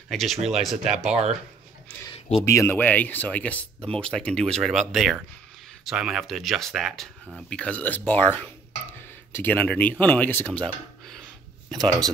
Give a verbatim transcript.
I just realized that that bar will be in the way, so I guess the most I can do is right about there. So I might have to adjust that uh, because of this bar to get underneath. Oh no, I guess it comes out. I thought it was